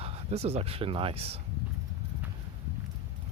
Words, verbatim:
This is actually nice.